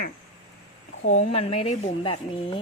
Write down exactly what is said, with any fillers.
โค้งมันไม่ได้บุ๋มแบบนี้